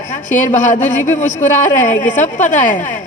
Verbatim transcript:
शेर बहादुर जी भी मुस्कुरा रहे हैं कि सब पता है।